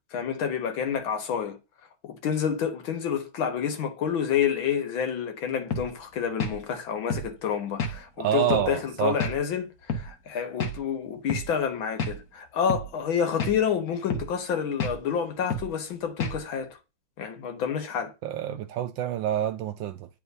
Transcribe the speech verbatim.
فاهم انت؟ بيبقى كأنك عصاية، وبتنزل ت... بتنزل وتطلع بجسمك كله زي الايه، زي ال... كأنك بتنفخ كده بالمنفخ او ماسك الترومبة، وبتفضل اه داخل طالع صح. نازل. آه، وب... وبيشتغل معاه كده. اه هي خطيرة وممكن تكسر الضلوع بتاعته، بس انت بتنقذ حياته، يعني ما قدامناش حل. آه، بتحاول تعمل على قد ما تقدر.